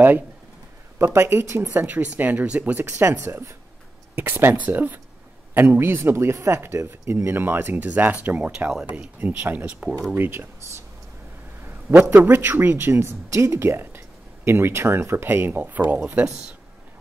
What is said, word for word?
Okay? But by eighteenth century standards, it was extensive, expensive, and reasonably effective in minimizing disaster mortality in China's poorer regions. What the rich regions did get in return for paying for all of this